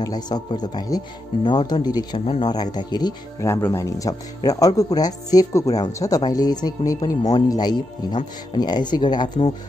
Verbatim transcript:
लाई सकभर तपाईहरुले नर्दर्न डाइरेक्सनमा नराख्दाखेरि राम्रो मानिन्छ। र अर्को कुरा सेफको कुरा हुन्छ। तपाईले चाहिँ कुनै पनि मनीलाई हैन अनि यसै गरी आफ्नो